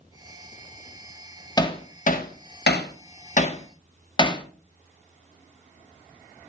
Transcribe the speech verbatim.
(no speech)